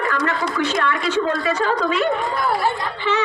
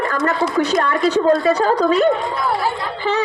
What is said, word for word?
আমরা খুব খুশি। আর কিছু বলতে চাও তুমি? হ্যাঁ।